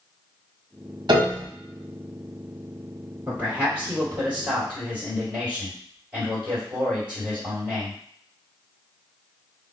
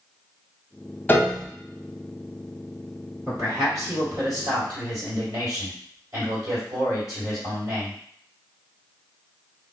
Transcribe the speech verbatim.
Or perhaps he will put a stop to his indignation, and will give glory to his own name.